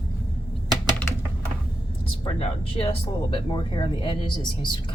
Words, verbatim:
Spread it out just a little bit more here on the edges. It seems to